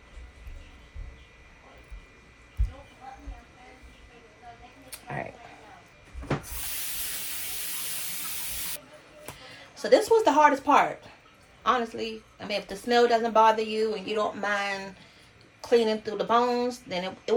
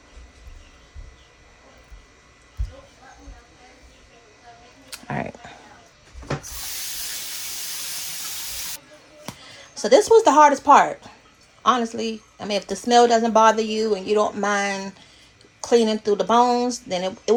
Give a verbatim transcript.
All right. So this was the hardest part, honestly. I mean, if the smell doesn't bother you and you don't mind cleaning through the bones, then it, it